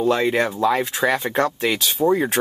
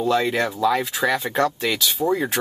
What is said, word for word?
Allow you to have live traffic updates for your